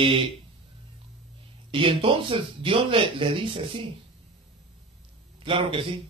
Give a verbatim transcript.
Y, y entonces Dios le, le dice, sí, claro que sí.